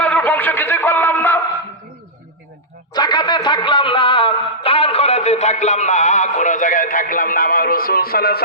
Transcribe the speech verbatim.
বংশ কিছু করলাম না, চাকাতে থাকলাম না, টান করাতে থাকলাম না, কোনো জায়গায় থাকলাম না। আমার রাসূল সাল্লাল্লাহু